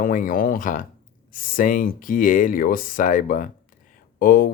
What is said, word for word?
em honra sem que ele o saiba, ou